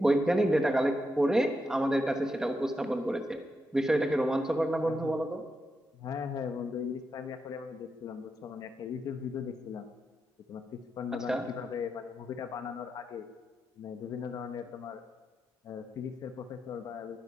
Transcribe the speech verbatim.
বৈজ্ঞানিক data collect করে আমাদের কাছে সেটা উপস্থাপন করেছে। বিষয়টাকে রোমাঞ্চকর না বন্ধু, বলো তো? হ্যাঁ হ্যাঁ বন্ধু, এই ইসলামী ব্যাপারে আমি দেখছিলাম বুঝছো, মানে একটা ইউটিউব ভিডিও দেখছিলাম যে তোমার ক্রিস্টোফার আচ্ছা। নোলান কিভাবে মানে মুভিটা বানানোর আগে মানে বিভিন্ন ধরনের তোমার ফিজিক্সের প্রফেসর বা